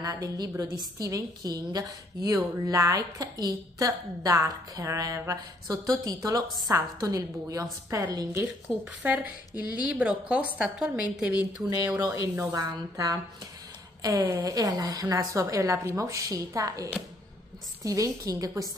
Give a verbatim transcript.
del libro di Stephen King You Like It Darker, sottotitolo Salto nel buio, Sperlinger Kupfer. Il libro costa attualmente ventuno euro e novanta. È la, una sua, è la prima uscita e Stephen King questo